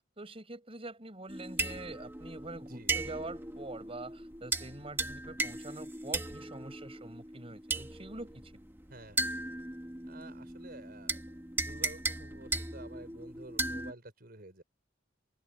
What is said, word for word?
তো সেক্ষেত্রে যে আপনি বললেন যে আপনি ওখানে জি। ঘুরতে যাওয়ার পর বা আ সেন্ট মার্টিন দ্বীপে পৌঁছানোর পর কিছু সমস্যার সম্মুখীন হয়েছিলেন, সেগুলো কি ছিল? হ্যাঁ, আ আসলে আ দুর্ভাগ্যবশত আমার এক বন্ধুর মোবাইলটা চুরি হয়ে যায়।